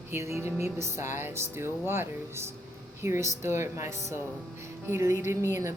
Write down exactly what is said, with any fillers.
He leaded me beside still waters. He restored my soul. He leaded me in the